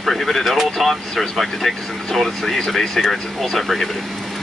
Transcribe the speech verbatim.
Prohibited at all times. There are smoke detectors in the toilets, so the use of e-cigarettes is also prohibited.